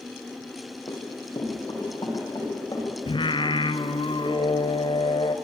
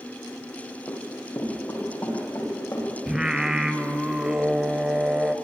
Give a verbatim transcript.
(no speech)